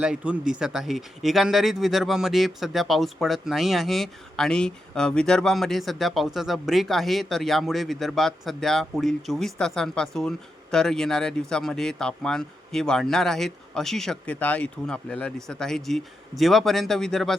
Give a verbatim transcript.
इथून दिसत आहे। एकंदरीत विदर्भामध्ये सध्या पाऊस पडत नाही आहे आणि विदर्भामध्ये सध्या पावसाचा ब्रेक आहे। तर यामुळे विदर्भात सध्या पुढील चोवीस तासांपासून तर येणाऱ्या दिवसामध्ये तापमान हे वाढणार आहेत अशी शक्यता इथून आपल्याला दिसत आहे। जी जेव्हापर्यंत विदर्भात